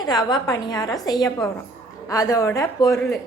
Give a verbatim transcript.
ரவா பணியாரம் செய்ய போகிறோம். அதோட பொருள்